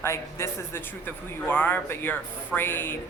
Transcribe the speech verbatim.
like this is the truth of who you are, but you're afraid